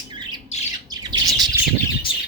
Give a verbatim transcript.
(no speech)